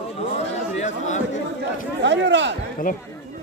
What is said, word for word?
Halo.